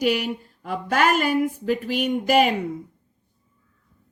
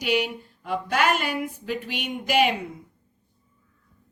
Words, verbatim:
maintain a balance between them.